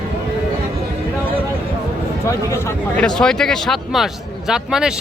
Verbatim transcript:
এটা ছয় থেকে সাত মাস জাত মানে